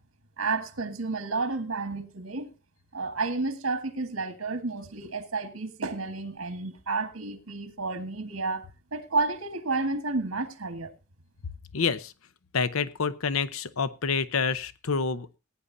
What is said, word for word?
Apps consume a lot of bandwidth today. Uh, I M S traffic is lighter, mostly SIP signaling and R T P for media, but quality requirements are much higher. Yes, packet code connects operators through